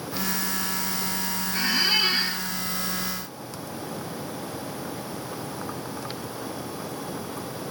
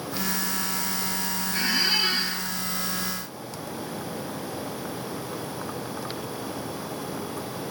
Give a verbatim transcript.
(no speech)